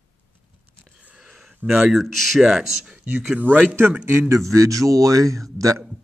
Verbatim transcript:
Now your checks, you can write them individually, that